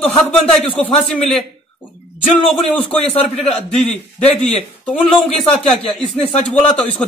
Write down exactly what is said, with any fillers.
तो हक बनता है कि उसको फांसी मिले। जिन लोगों ने उसको ये सर्टिफिकेट दे दी दे दिए तो उन लोगों के साथ क्या किया? इसने सच बोला तो इसको